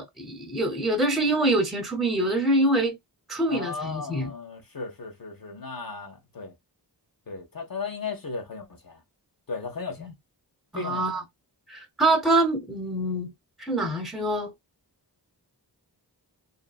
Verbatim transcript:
有有的是因为有钱出名，有的是因为出名了才有钱。嗯，是是是是，那对对，他他他应该是很有钱，对他很有钱，非常有钱。啊，他他嗯是男生哦。